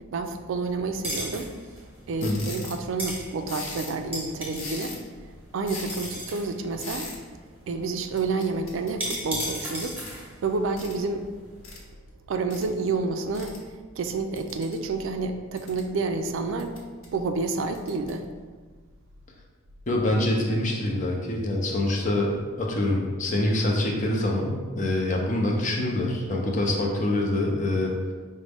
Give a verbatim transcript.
Ben futbol oynamayı seviyordum. Ee, benim patronum da futbol takip ederdi İngiltere Ligi'ni. Aynı takım tuttuğumuz için mesela e, biz işte öğlen yemeklerinde hep futbol konuşuyorduk. Ve bu bence bizim aramızın iyi olmasını kesinlikle etkiledi. Çünkü hani takımdaki diğer insanlar bu hobiye sahip değildi. Yok bence etkilemiştir illa ki. Yani sonuçta atıyorum seni yükseltecekleri zaman e, ya bunu da düşünürler. Yani bu tarz faktörleri de e,